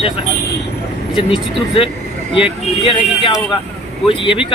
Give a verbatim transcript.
जैसा निश्चित रूप से ये क्लियर है कि क्या होगा, कोई ये भी